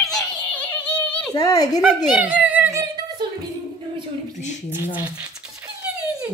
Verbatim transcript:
Say, gel gel. Bir şeyim daha.